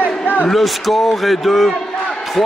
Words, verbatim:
Le score est de